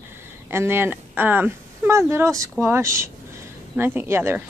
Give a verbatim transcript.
And then um, my little squash, and I think, yeah, they're